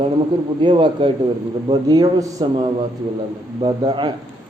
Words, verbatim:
നമുക്കൊരു പുതിയ വാക്കായിട്ട് വരുന്നത് ബദീഉസ് സമാവാതി വൽ അർദ്. ബദഅ